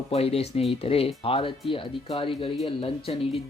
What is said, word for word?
ಇದೆ ಸ್ನೇಹಿತರೆ. ಭಾರತೀಯ ಅಧಿಕಾರಿಗಳಿಗೆ ಲಂಚ ನೀಡಿದ್ದ